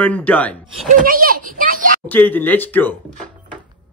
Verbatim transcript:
I'm done. Not yet, not yet. Okay, then let's go.